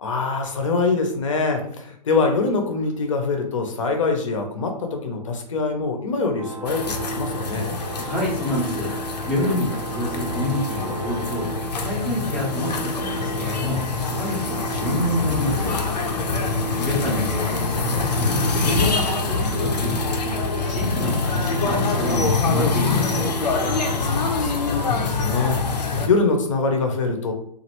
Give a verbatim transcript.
ああ、それはいいですね。では、夜のコミュニティが増えると、災害時や困った時の助け合いも今より素早くできますよね。はい、そうなんです。夜に活動するコミュニティが多いと、災害時や困った時の助け合いも早く柔軟になります。皆さんには、必要なアクセスを通じて、地域の安全を確認することができます。夜のつながりが増えると